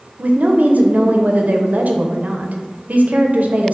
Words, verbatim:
With no means of knowing whether they were legible or not, these characters made a